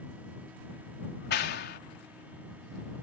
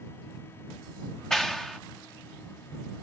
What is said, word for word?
(no speech)